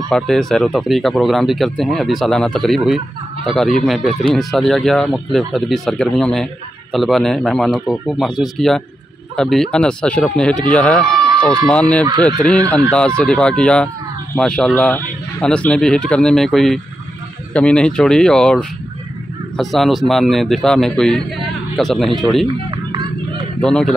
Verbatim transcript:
बातें सैर व तफरीह का प्रोग्राम भी करते हैं। अभी सालाना तकरीब हुई, तकारीब में बेहतरीन हिस्सा लिया गया। मुख्तलिफ़ अदबी सरगर्मियों में तलबा ने मेहमानों को खूब महसूस किया। अभी अनस अशरफ ने हिट किया है और उस्मान ने बेहतरीन अंदाज से दिफा किया। माशाल्लाह अनस ने भी हिट करने में कोई कमी नहीं छोड़ी और हसन उस्मान ने दिफा में कोई कसर नहीं छोड़ी। दोनों के